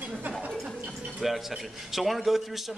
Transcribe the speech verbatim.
Without exception. So I want to go through some